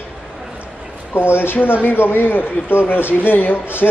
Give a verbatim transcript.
Como decía un amigo mío, un escritor brasileño,